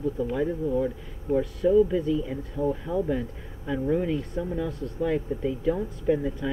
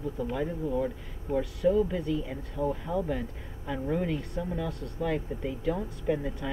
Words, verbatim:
with the light of the Lord, who are so busy and so hell-bent on ruining someone else's life that they don't spend the time